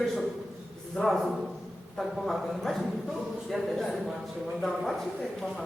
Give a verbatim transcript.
Щоб зразу так багато не бачив, ніхто, я теж не бачила. Да, бачите, як багато?